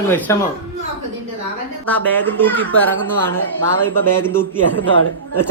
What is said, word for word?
വിഷമം ബാഗും തൂക്കി ഇപ്പൊ ഇറങ്ങുന്നതാണ്. ബാബ ഇപ്പൊ ബാഗും തൂക്കി ഇറങ്ങുന്നതാണ്.